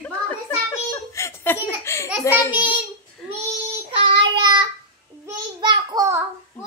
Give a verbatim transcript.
Nasamin, nasamin ni Kara, babe ako.